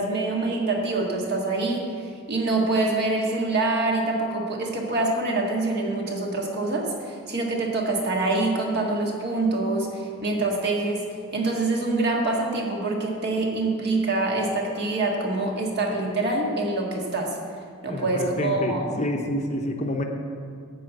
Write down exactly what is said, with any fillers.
medio meditativo, tú estás ahí y no puedes ver el celular y tampoco es que puedas poner atención en muchas otras cosas, sino que te toca estar ahí contando los puntos mientras tejes. Entonces es un gran pasatiempo porque te implica esta actividad como estar literal en lo que estás. No puedes como... Sí, sí, sí, sí, como me